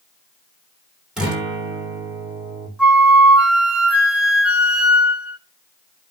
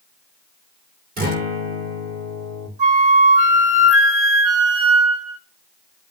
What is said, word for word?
(no speech)